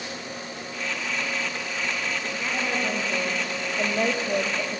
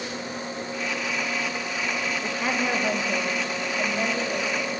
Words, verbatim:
It had no windows, the light was